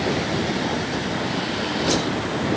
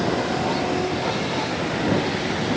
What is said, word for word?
(no speech)